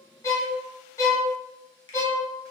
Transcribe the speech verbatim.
(no speech)